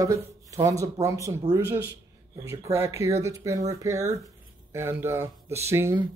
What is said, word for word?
of it, tons of bumps and bruises. There was a crack here that's been repaired, and uh, the seam